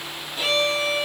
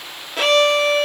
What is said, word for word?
(no speech)